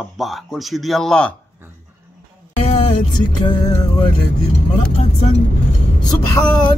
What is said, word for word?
الله كل شيء ديال الله. حياتك ولدي امرأة سبحان